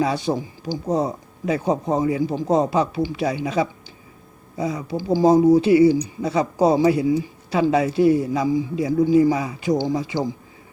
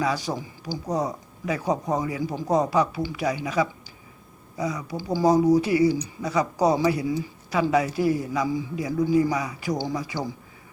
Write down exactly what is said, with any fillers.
นาส่งผมก็ได้ครอบครองเหรียญผมก็ภาคภูมิใจนะครับผมก็มองดูที่อื่นนะครับก็ไม่เห็นท่านใดที่นำเหรียญรุ่นนี้มาโชว์มาชม